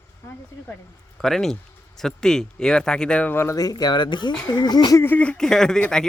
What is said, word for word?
আমার শ্বশুর করেনি করেনি সত্যি? এবার তাকিয়ে দেবে বলো দেখি ক্যামেরার দিকে, ক্যামেরার দিকে তাকিয়ে